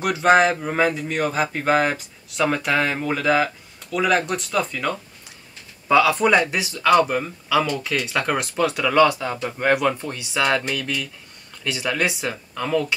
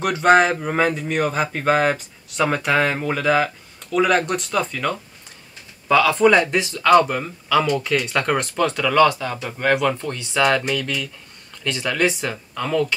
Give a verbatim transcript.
Good vibe, reminded me of happy vibes, summertime, all of that. All of that good stuff, you know? But I feel like this album, I'm okay. It's like a response to the last album where everyone thought he's sad, maybe. And he's just like, listen, I'm okay.